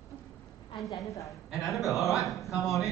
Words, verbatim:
And Annabelle. And Annabelle, all right. Come on in.